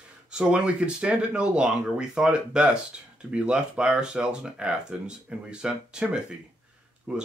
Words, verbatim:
So when we could stand it no longer, we thought it best to be left by ourselves in Athens, and we sent Timothy,